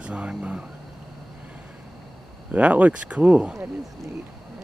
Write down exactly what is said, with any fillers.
That looks cool. That is neat.